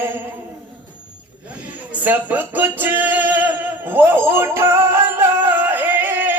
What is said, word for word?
सब कुछ वो उठा